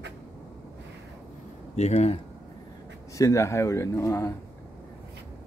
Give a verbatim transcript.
你看，现在还有人吗？